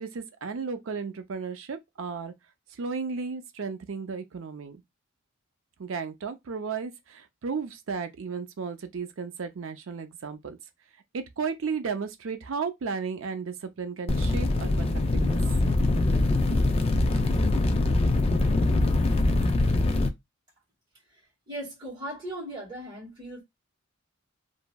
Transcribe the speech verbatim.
Services and local entrepreneurship are slowly strengthening the economy. Gangtok provides proves that even small cities can set national examples. It quietly demonstrates how planning and discipline can shape urban happiness. Yes, Guwahati, on the other hand, feels